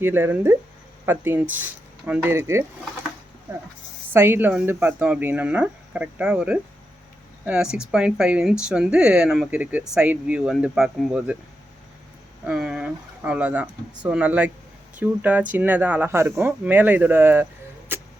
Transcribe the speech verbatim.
கீழேருந்து பத்து இன்ச் வந்து இருக்குது. சைடில் வந்து பார்த்தோம் அப்படின்னம்னா கரெக்டாக ஒரு சிக்ஸ் பாயிண்ட் ஃபைவ் இன்ச் வந்து நமக்கு இருக்குது சைட் வியூ வந்து பார்க்கும்போது. அவ்வளோதான். ஸோ நல்லா க்யூட்டாக சின்னதாக அழகாக இருக்கும். மேலே இதோட